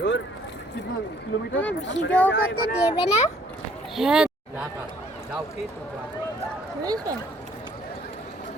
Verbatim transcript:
Kilometre video করতে দেবে না? হ্যাঁ দাও কি তো